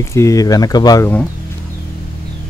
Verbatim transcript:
వెనక భాగము